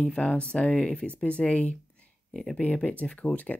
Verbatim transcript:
either. So if it's busy, it'll be a bit difficult to get